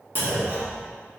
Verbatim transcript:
(no speech)